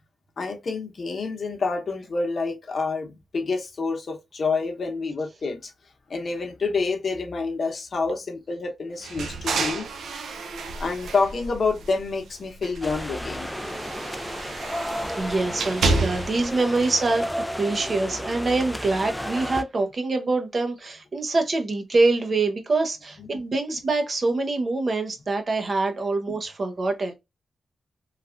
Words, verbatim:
I think games and cartoons were like our biggest source of joy when we were kids. And even today, they remind us how simple happiness used to be. And talking about them makes me feel young again. Yes, Vanshika, these memories are precious, and I am glad we are talking about them in such a detailed way because it brings back so many moments that I had almost forgotten.